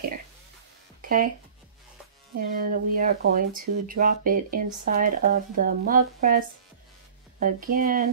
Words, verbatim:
here. Okay, and we are going to drop it inside of the mug press again.